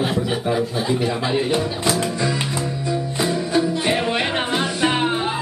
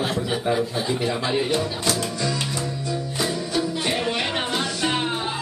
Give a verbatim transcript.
presentaros aquí, mira, Mario y yo.